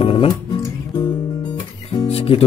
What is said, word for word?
teman-teman. Segitu